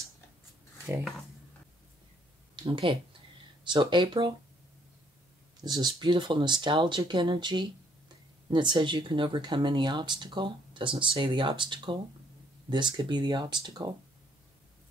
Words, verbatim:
Okay. Okay. So April is this beautiful nostalgic energy. And it says you can overcome any obstacle. It doesn't say the obstacle. This could be the obstacle.